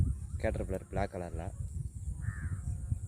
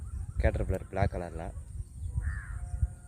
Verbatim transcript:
Caterpillar black கலரில்.